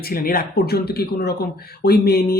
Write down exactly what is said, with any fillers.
ছিলেন, এর আগ পর্যন্ত কি কোনো রকম ওই মেয়ে নিয়ে